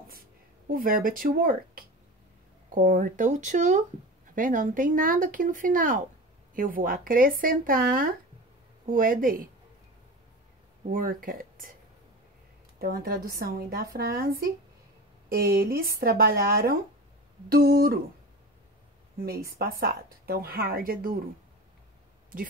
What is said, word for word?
o verbo é to work. Corta o to, tá vendo? Não tem nada aqui no final. Eu vou acrescentar o ed. Worked. Então, a tradução aí da frase, eles trabalharam duro mês passado. Então, hard é duro, difícil.